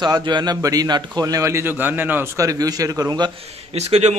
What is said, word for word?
साथ जो है ना बड़ी नट खोलने वाली जो गन है ना उसका रिव्यू शेयर करूंगा। इसके जो